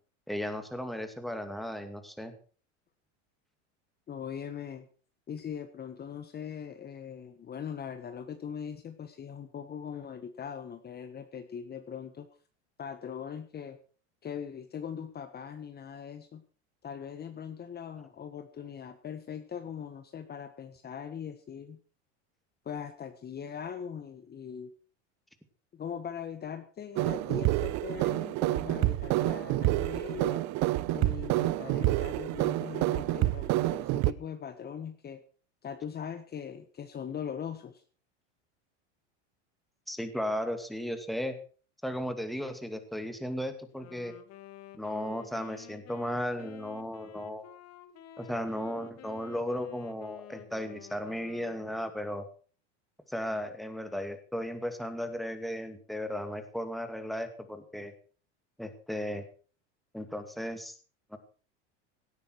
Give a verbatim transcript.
Ella no se lo merece para nada y no sé. Óyeme, y si de pronto no sé, eh, bueno, la verdad lo que tú me dices, pues sí es un poco como delicado, no querer repetir de pronto patrones que, que viviste con tus papás ni nada de eso. Tal vez de pronto es la oportunidad perfecta como, no sé, para pensar y decir, pues hasta aquí llegamos y, y como para evitarte aquí de patrones que ya tú sabes que, que son dolorosos. Sí, claro, sí, yo sé. O sea, como te digo, si te estoy diciendo esto porque no, o sea, me siento mal, no, no, o sea, no, no logro como estabilizar mi vida ni nada, pero, o sea, en verdad yo estoy empezando a creer que de verdad no hay forma de arreglar esto porque, este, entonces,